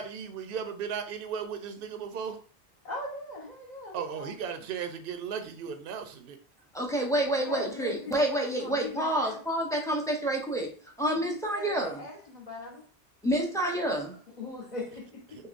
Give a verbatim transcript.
Eve, you ever been out anywhere with this nigga before? Oh, yeah, yeah. Oh, oh, he got a chance of getting lucky. You announcing it. Okay, wait, wait, wait, Trick. Wait, wait, wait, wait. Pause. Pause that conversation right quick. Um, Miss Tanya. Miss Tanya.